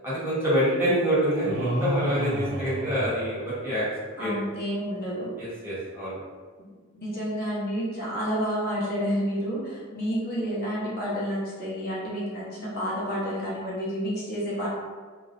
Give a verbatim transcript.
అది కొంచెం ఎంటర్‌టైనింగ్‌గా ఉంటుంది గానీ, మొత్తం అలాగే తీస్తే గనుక అది ఎవరికీ యాక్సెప్ట్ చేయరు. అంతేముండదు. యెస్. యెస్. అవును. నిజంగా అండి. చాలా బాగా మాట్లాడారు మీరు. మీకు ఎలాంటి పాటలు నచ్చుతాయి? అంటే మీకు నచ్చిన పాత పాటలు కానివ్వండి, రీమిక్స్ చేసే పాటలు